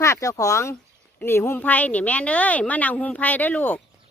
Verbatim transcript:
ภาพเจ้าของนี่หุ่มไผ่นี่แม่เอ้ยมานั่งหุ่มไผ่ได้ลูก